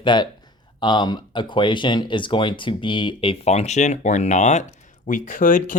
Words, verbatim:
that um, equation is going to be a function or not, we could